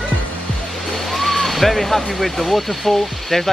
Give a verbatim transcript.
Very happy with the waterfall. There's like